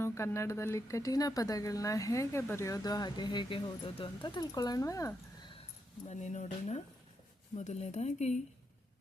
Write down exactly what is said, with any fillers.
ನಾವು ಕನ್ನಡದಲ್ಲಿ ಕಠಿಣ ಪದಗಳನ್ನ ಹೇಗೆ ಬರೆಯೋದು ಹಾಗೆ ಹೇಗೆ ಓದೋದು ಅಂತ ತಿಳ್ಕೊಳ್ಳೋಣವಾ? ಬನ್ನಿ ನೋಡೋಣ. ಮೊದಲನೇದಾಗಿ